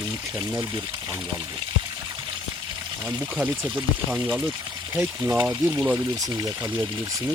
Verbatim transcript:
Mükemmel bir kangal bu. Yani bu kalitede bir kangalı pek nadir bulabilirsiniz, yakalayabilirsiniz.